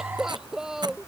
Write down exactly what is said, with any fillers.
Oh!